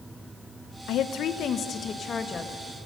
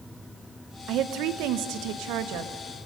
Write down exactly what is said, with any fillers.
I had three things to take charge of.